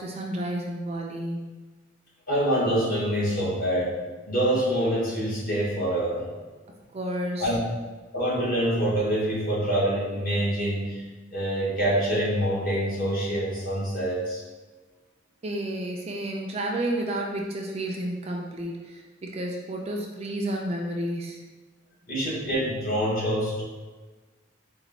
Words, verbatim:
the sunrise in Bali. I want those memories so bad. Those moments will stay forever. Of I, course, I want to learn photography for travel. Imagine uh, capturing mountains, oceans, sunsets. hey, same. Traveling without pictures feels incomplete because photos freeze our memories. We should get drone shots.